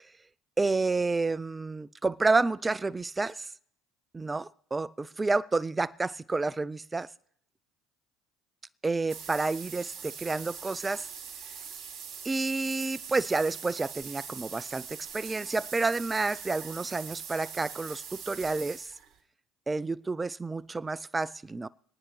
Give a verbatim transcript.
Em, compraba muchas revistas, ¿no? O fui autodidacta así con las revistas eh, para ir, este, creando cosas. Y, pues, ya después ya tenía como bastante experiencia, pero además de algunos años para acá con los tutoriales en YouTube es mucho más fácil, ¿no?